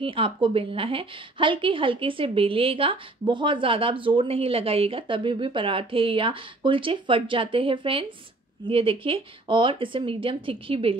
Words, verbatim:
ही आपको बेलना है। हल्की हल्की से बेलिएगा, बहुत ज़्यादा आप जोर नहीं लगाइएगा, तभी भी पराठे या कुलचे फट जाते हैं फ्रेंड्स। ये देखिए, और इसे मीडियम थिक ही बेलिए।